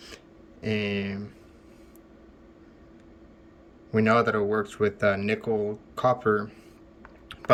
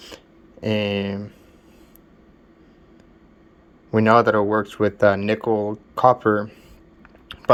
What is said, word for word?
And we know that it works with uh, nickel, copper,